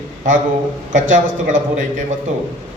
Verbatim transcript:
ಹಾಗೂ ಕಚ್ಚಾ ವಸ್ತುಗಳ ಪೂರೈಕೆ ಮತ್ತು